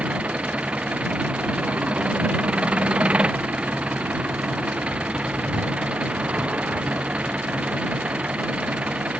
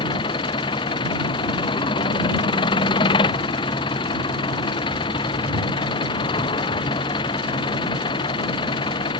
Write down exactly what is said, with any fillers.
(no speech)